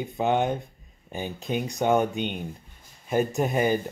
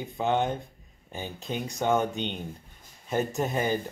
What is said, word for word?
five and King Saladin head to head